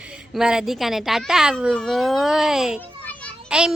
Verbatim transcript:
મારા દીકાને ટાટા આવ્યું હોય.